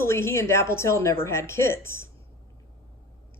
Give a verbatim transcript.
He and Dappletail never had kids.